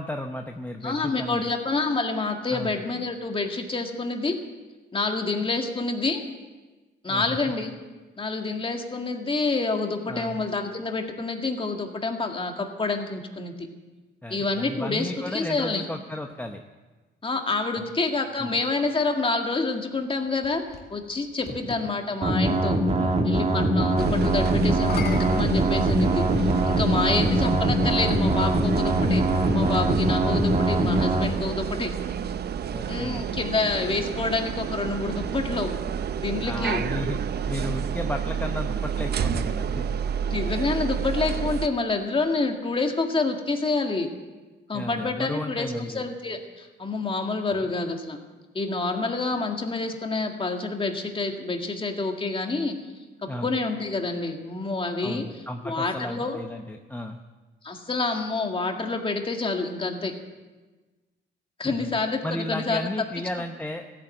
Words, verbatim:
అంటారనమాట ఇక మీరు ఆ! బెడ్ షీట్ మేమొకటి అనేది. చెప్పనా? మళ్ళీ మా అత్తయ్య ఆ! బెడ్ మీద టూ బెడ్ షీట్స్ ఏసుకునిద్ది. నాలుగు దిండ్లేసుకునిద్ది. ఆహా! నాలుగండి. నాలుగు దిండ్లేసుకునిద్ది. ఒక దుప్పటేమో ఆ! మళ్ళీ తల కింద పెట్టుకునిద్ది. ఇంకొక దుప్పటేమో ప ఆహ్, కప్పుకోవడానికి ఉంచుకునిద్ది. ఇవన్నీ సరిపోయింది. టూ ఇవన్నీ డేస్‌కి కూడా రెండు ఉతికేసేయాలి. రోజులకి ఒకసారి ఉతకాలి. ఆ! ఆవిడ అప్ ఉతికే కాక హ్మ్. మేమైనా సరే ఒక నాలుగు రోజులు ఉంచుకుంటాం గదా! వచ్చి చెప్పిద్దనమాట మా ఆయనతో. "ఎళ్లి పట్ల దుప్పటికి తడిపెట్టేసేయమను, ఉతకమని" జెప్పేసి అనిద్ది. ఇంకా మా ఆయన్ని చెప్పనక్కర్లేదు. మా పాపకు ఒక దుప్పటి, మా బాబుకి నాకొక దుప్పటి, మా హస్బెండ్‌కి ఒక దుప్పటి. హ్మ్. కింద వేసుకోవడానికి ఒక రెండు, మూడు దుప్పట్లు దిండ్లకి. ఆల్రెడీ మీరు ఉతికే బట్టల కన్నా దుప్పట్లే ఎక్కువున్నాయి గదా! నిజంగానే దుప్పట్లే ఎక్కువుంటాయి. మళ్ళీ అందులోను రెండు డేస్‌కొకసారి ఉతికేసేయాలి. కంఫర్ట్ అదే పెట్టాలి. రెండు బరువుంటాయి మళ్ళీ. డేస్‌కొకసారి ఉతికి అమ్మో! మామూలు బరువు గాదసల. ఈ నార్మల్‌గా మంచం మీద ఏసుకునే పల్చటి బెడ్ షీట్ అయితే బెడ్ షీట్స్ అయితే ఓకే గానీ, ఆ! కప్పుకునేయి ఉంటాయి గదండీ! అమ్మో! అవి అవును. కంఫర్టర్స్ వాటర్‌లో అలాంటివి ఇలాంటివి. ఆ! అస్సల అమ్మో! వాటర్‌లో పెడితే చాలు ఇంకంతే. కొన్ని అదే. సార్లు మరి కొన్ని కొన్ని సార్లు ఇలాంటియన్నీ తప్పించుకో చెయ్యాలంటే